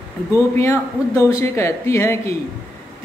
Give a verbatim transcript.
गोपियाँ उद्धव से कहती हैं कि